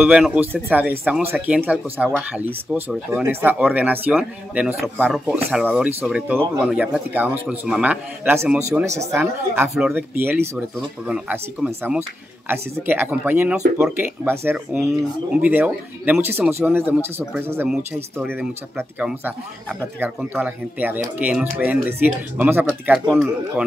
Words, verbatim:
Pues bueno, usted sabe, estamos aquí en Tlalcozahua, Jalisco, sobre todo en esta ordenación de nuestro párroco Salvador y sobre todo, pues bueno, ya platicábamos con su mamá, las emociones están a flor de piel y sobre todo, pues bueno, así comenzamos, así es de que acompáñenos porque va a ser un, un video de muchas emociones, de muchas sorpresas, de mucha historia, de mucha plática, vamos a, a platicar con toda la gente, a ver qué nos pueden decir, vamos a platicar con... con